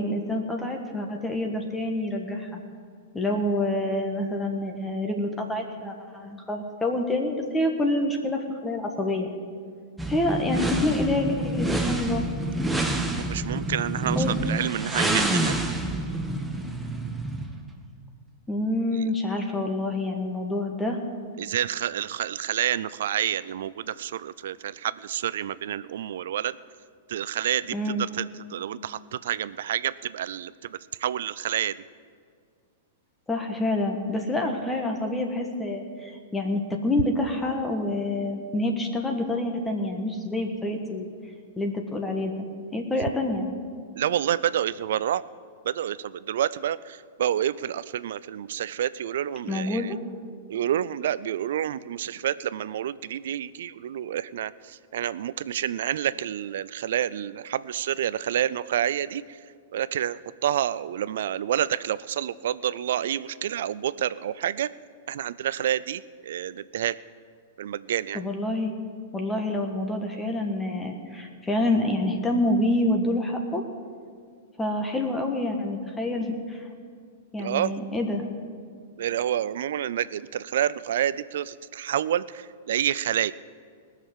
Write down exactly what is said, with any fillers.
الإنسان اتقطعت فهتلاقي يقدر تاني يرجعها. لو آه، مثلا آه، رجله اتقطعت فخلاص تتكون تاني، بس هي كل المشكلة في الخلايا العصبية. هي يعني بتحتاج علاج كتير سبحان الله. مش ممكن ان احنا نوصل طيب. بالعلم ان احنا نجيب. مم، مش عارفة والله يعني الموضوع ده. زي الخ... الخ... الخلايا النخاعيه اللي موجوده في سر... في في الحبل السري ما بين الام والولد. ت- الخلايا دي بتقدر ت... مم. ت- لو انت حطيتها جنب حاجه بتبقى ال... بتبقى تتحول للخلايا دي. صح فعلا، بس لا الخلايا العصبية بحس يعني التكوين بتاعها وإن هي بتشتغل بطريقة تانية، مش زي بطريقة اللي أنت بتقول عليه ده، هي طريقة تانية. لا والله بدأوا يتبرعوا. بدأوا يتبرعوا دلوقتي بقى. بقوا ايه في الأ- في الم- في المستشفيات يقولوا لهم موجودة. يعني. يقولوا لهم لا بيقولوا لهم في المستشفيات لما المولود جديد يجي يقولوا له احنا احنا ممكن نشنعن لك ال- الخلايا الحبل السري على الخلايا النخاعية دي. ولكن هنحطها ولما ولدك لو حصل له قدر الله اي مشكلة او بوتر او حاجة احنا عندنا الخلايا دي اه، نديها له بالمجان يعني. طب والله، والله لو الموضوع ده فعلا فعلا يعني اهتموا بيه وادوا له حقه فحلو قوي، يعني تخيل، اه. يعني ايه ده. لان هو عموما انك انت الخلايا النخاعية دي بتقدر تتحول لأي خلايا.